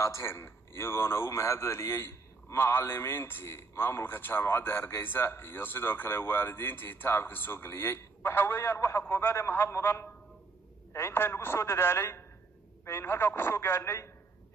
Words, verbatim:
iyagoona u mahadceliyay macallimiintii maamulka jaamacadda Hargeysa iyo sidoo kale waalidiintii taabka soo galiyay waxa weeyaan waxa koobaad ee mahad mudan ee inta lagu soo dadaalay baynu halka ku soo gaarnay